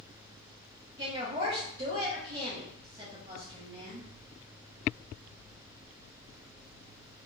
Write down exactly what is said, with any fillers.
Can your horse do it, or can he? Said the blustered man.